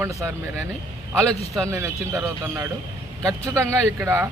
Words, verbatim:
Sir మీరని ఆలోచిస్తాను నేను వచ్చిన తర్వాత అన్నాడు. ఖచ్చితంగా ఇక్కడ